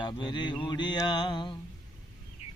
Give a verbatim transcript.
যাবে রে উড়িয়া